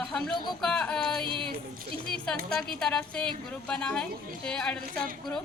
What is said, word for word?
हम लोगों का ये इसी संस्था की तरफ से एक ग्रुप बना है, अडल सब ग्रुप।